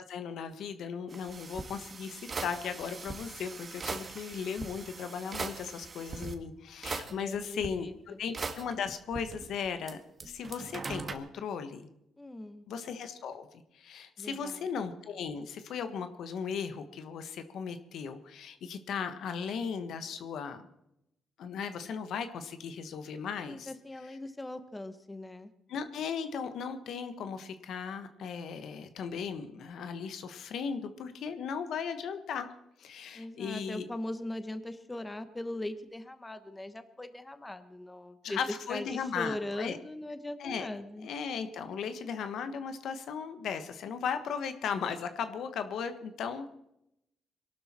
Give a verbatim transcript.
Fazendo na vida, não não vou conseguir citar aqui agora para você, porque eu tenho que ler muito e trabalhar muito essas coisas em mim. Mas, assim, eu lembro que uma das coisas era: se você tem controle, Hum, você resolve. Se você verdade. não tem, se foi alguma coisa, um erro que você cometeu e que está além da sua, né, você não vai conseguir resolver Sempre mais. assim, além do seu alcance, né. Não é, então, não tem como ficar, eh, também ali sofrendo, porque não vai adiantar. Exato, é o E famoso não adianta chorar pelo leite derramado, né, já foi derramado, não Já precisa ficar foi ali derramado, é. chorando, não adianta É, nada. é, então, o leite derramado é uma situação dessa, você não vai aproveitar mais, acabou, acabou, então